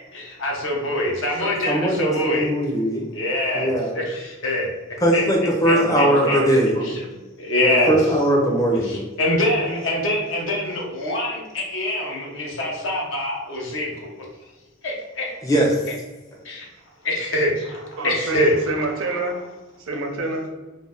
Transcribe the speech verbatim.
Asubuhi. Sambutan Asubuhi. Yeah. That's like the first hour of the day. Yeah. First hour of the morning. And then, and then, and then one a m ni saa saba usiku. Yes. Say, say Matena. Say Matena.